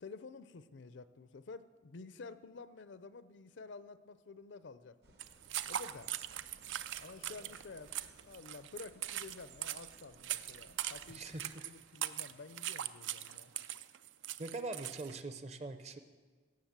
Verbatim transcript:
Telefonum susmayacaktı bu sefer. Bilgisayar kullanmayan adama bilgisayar anlatmak zorunda kalacaktım. O da da. Ama şu an iş hayat. Allah bırakıp gideceğim ya. Az kaldı mesela. Kapıyı gideceğim. Ben gidiyorum diyeceğim ya. Ne kadardır çalışıyorsun şu anki şey?